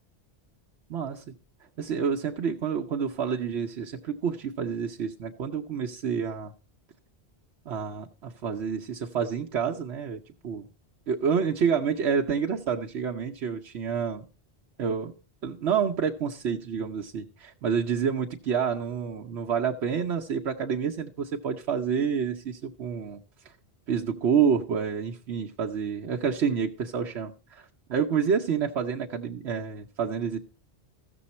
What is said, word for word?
Massa. Assim, eu sempre, quando, quando eu falo de exercício, eu sempre curti fazer exercício, né? Quando eu comecei a, a, a fazer exercício, eu fazia em casa, né? Tipo, eu, eu- antigamente, era até engraçado, antigamente eu tinha, eu, não é um preconceito, digamos assim, mas eu dizia muito que, ah, não, não vale a pena você ir para academia, sendo que você pode fazer exercício com peso do corpo, é, enfim, fazer, é calistenia que o pessoal chama. Aí eu comecei assim, né? Fazendo academia, é, fazendo exercício